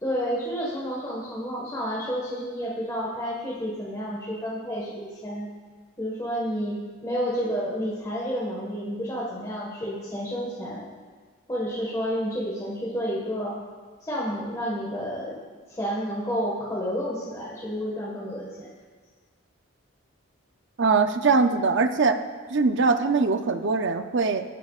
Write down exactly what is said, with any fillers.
对，就是从某种程度上来说，其实你也不知道该具体怎么样去分配这笔钱。比如说你没有这个理财的这个能力，你不知道怎么样去钱生钱，或者是说用这笔钱去做一个项目，让你的钱能够可流动起来，就是会赚更多的钱。呃，是这样子的，而且就是你知道，他们有很多人会